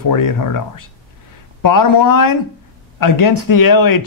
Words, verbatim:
four thousand eight hundred dollars. Bottom line, against the L A